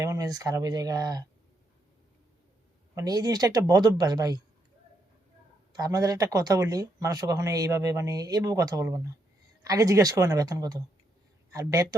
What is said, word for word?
এখন মেসেজ খারাপ হয়ে যায়, মানে এই জিনিসটা একটা বদ অভ্যাস ভাই। তো আপনাদের একটা কথা বলি, মানুষ কখনো এইভাবে মানে এইভাবে কথা বলবো না, আগে জিজ্ঞেস করবে না বেতন কত। আর বেতন